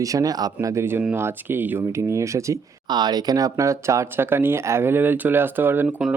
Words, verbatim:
কন্ডিশনে আপনাদের জন্য আজকে এই জমিটি নিয়ে এসেছি। আর এখানে আপনারা চার চাকা নিয়ে অ্যাভেলেবেল চলে আসতে পারবেন কোনো